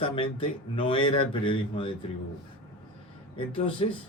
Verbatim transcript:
justamente no era el periodismo de tribuna. Entonces,